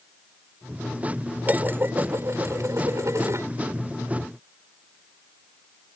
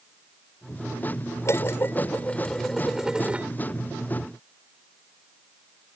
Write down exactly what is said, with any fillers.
(no speech)